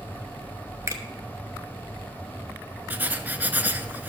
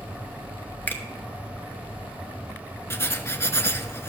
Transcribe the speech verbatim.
(no speech)